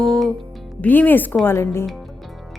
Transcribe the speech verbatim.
బియ్యం వేసుకోవాలండి.